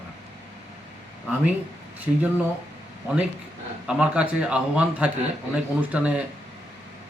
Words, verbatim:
আমি সেই জন্য অনেক আমার কাছে আহ্বান থাকে, অনেক অনুষ্ঠানে